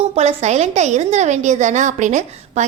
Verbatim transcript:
போல சைலண்டா இருந்துட வேண்டியதானா அப்படின்னு